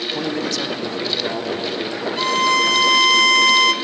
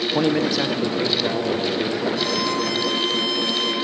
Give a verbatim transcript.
twenty minutes after the big problem.